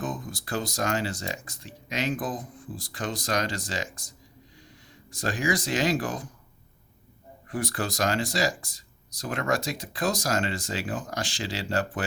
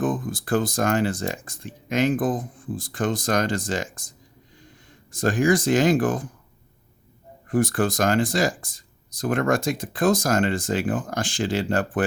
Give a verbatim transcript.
whose cosine is x. The angle whose cosine is x. So here's the angle whose cosine is x. So whenever I take the cosine of this angle, I should end up with